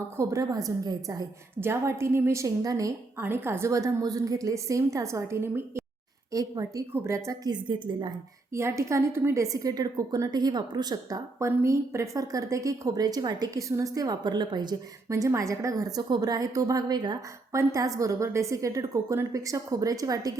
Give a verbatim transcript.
खोबरं भाजून घ्यायचं आहे. ज्या वाटीने मी शेंगदाणे आणि काजू बदाम मोजून घेतले सेम त्याच वाटीने मी एक वाटी खोबऱ्याचा किस घेतलेला आहे. या ठिकाणी तुम्ही डेसिकेटेड कोकोनटही वापरू शकता, पण मी प्रेफर करते की खोबऱ्याची वाटी किसूनच ते वापरलं पाहिजे. म्हणजे माझ्याकडे घरचं खोबरं आहे तो भाग वेगळा, पण त्याचबरोबर डेसिकेटेड कोकोनटपेक्षा खोबऱ्याची वाटी